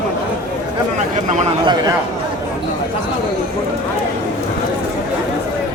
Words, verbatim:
நல்லா